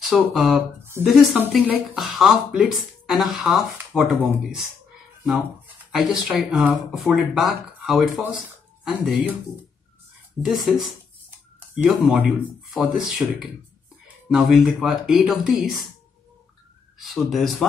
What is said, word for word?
So uh, this is something like a half blitz and a half water bomb base. Now I just try uh, fold it back how it was, and there you go. This is your module for this shuriken. Now we'll require eight of these. So there's one.